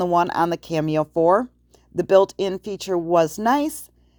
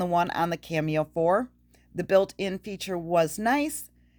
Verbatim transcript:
the one on the Cameo four. The built-in feature was nice.